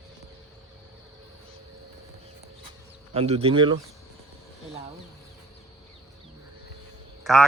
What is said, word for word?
Andu din velo. Ka